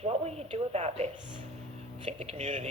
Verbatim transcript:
What will you do about this? I think the community